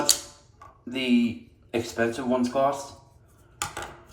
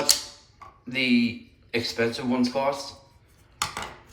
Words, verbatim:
the expensive ones cost.